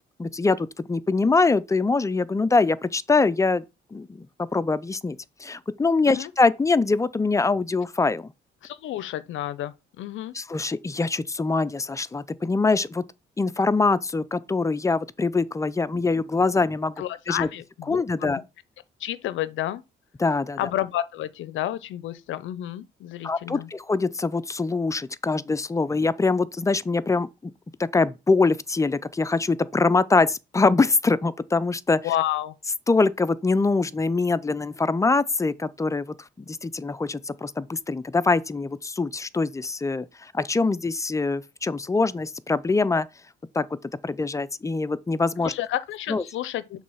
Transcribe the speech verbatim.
Говорит: "Я тут вот не понимаю, ты можешь?" Я говорю: "Ну да, я прочитаю, я, м, попробую объяснить". Говорит: "Ну, у меня Мгм. читать негде, вот у меня аудиофайл". Слушать надо. Мгм. Слушай, и я чуть с ума не сошла. Ты понимаешь, вот информацию, которую я вот привыкла, я м я её глазами могу пробежать за Глазами секунды, буквы да. считывать, да? Да-да-да. Обрабатывать их, да, очень быстро. Мгм. А тут Зрительно. приходится вот слушать каждое слово. И я прям вот, знаешь, у меня прям, м, такая боль в теле, как я хочу это промотать по-быстрому, потому что Вау! столько вот ненужной медленной информации, которой вот действительно хочется просто быстренько: "Давайте мне вот суть, что здесь, э, о чём здесь, э, в чём сложность, проблема". Вот так вот это пробежать. И вот невозможно Слушай, а как насчет заснуть. слушать